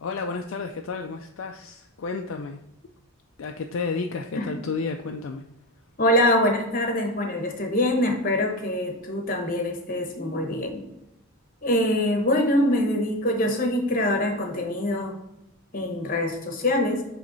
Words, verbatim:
Hola, buenas tardes, ¿qué tal? ¿Cómo estás? Cuéntame. ¿A qué te dedicas? ¿Qué tal tu día? Cuéntame. Hola, buenas tardes. Bueno, yo estoy bien, espero que tú también estés muy bien. Eh, bueno, me dedico, yo soy creadora de contenido en redes sociales.